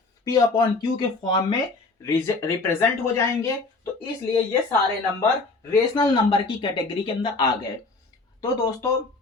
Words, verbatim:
P upon Q के form में represent हो जाएंगे। तो इसलिए ये सारे नंबर रेशनल नंबर की कैटेगरी के अंदर आ गए। तो दोस्तों